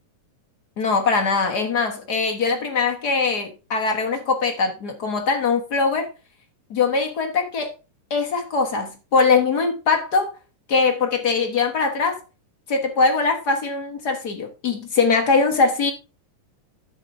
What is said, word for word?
No, para nada. Es más, eh, yo la primera vez que agarré una escopeta no- como tal, no un flower, yo me di cuenta que esas cosas, por el mismo impacto que porque te llevan para atrás, se te puede volar fácil un zarcillo. Y se me ha caído un zarcillo